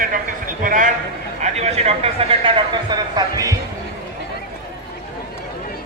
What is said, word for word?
doctor Sunil Parad, आदिवासी doctor संघटना doctor Sharad सातवी,